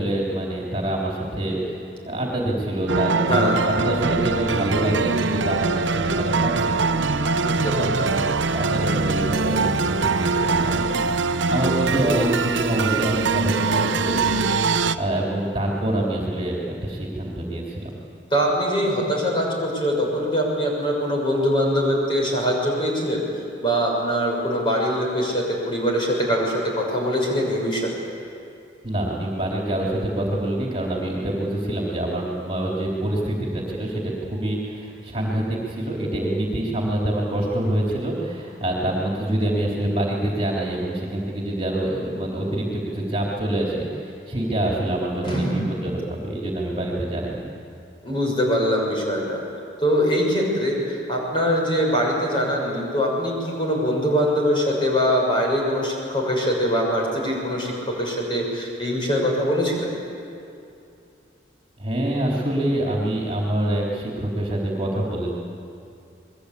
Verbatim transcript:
মানে তারা আমার সাথে আড্ডা দিচ্ছিল, তারপর আমি আসলে একটা সিদ্ধান্ত নিয়েছিলাম। তা আপনি যে হতাশা কাজ করছিল তখন কি আপনি আপনার কোনো বন্ধু বান্ধবের থেকে সাহায্য পেয়েছিলেন, বা আপনার কোনো বাড়ির লোকের সাথে, পরিবারের সাথে কারোর সাথে কথা বলেছিলেন এই বিষয়ে? না, আমি বাড়ির কারোর সাথে কথা বলিনি, কারণ আমি এটা বুঝেছিলাম যে আমার যে পরিস্থিতিটা ছিল সেটা খুবই সাংঘাতিক ছিল। এটা এমনিতেই সামলাতে আমার কষ্ট হয়েছিল, আর তার মধ্যে যদি আমি আসলে বাড়িতে জানাই এবং সেখান থেকে যদি আরও অতিরিক্ত কিছু চাপ চলে আসে, সেইটা আসলে আমার জন্য বিপজ্জনক হবে, এই জন্য আমি বাড়িতে জানাই। বুঝতে পারলাম বিষয়টা। তো এই ক্ষেত্রে আপনার যে বাড়িতে জানাননি, তো আপনি কি কোনো বন্ধু বান্ধবের সাথে বা বাইরের কোনো শিক্ষকের সাথে বা ভার্সিটির কোনো শিক্ষকের সাথে এই বিষয়ে কথা বলেছিলেন? হ্যাঁ, আসলে আমি আমার এক শিক্ষকের সাথে কথা বলে